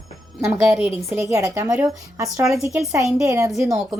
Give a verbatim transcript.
നമുക്ക് റീഡിങ്സിലേക്ക് കിടക്കാം. ഒരു അസ്ട്രോളജിക്കൽ സൈൻ്റെ എനർജി നോക്കുമ്പോൾ